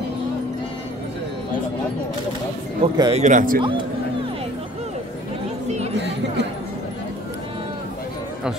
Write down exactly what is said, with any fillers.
Ok, grazie.